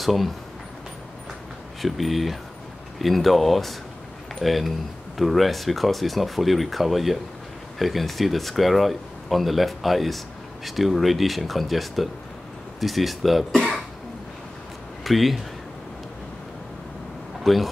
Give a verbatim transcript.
Some should be indoors and to rest because it's not fully recovered yet. Here you can see the sclera on the left eye is still reddish and congested. This is the pre going